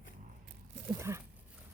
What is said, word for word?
ค่ะ